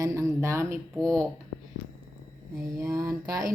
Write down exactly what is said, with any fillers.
Ang dami po. Ayan, kain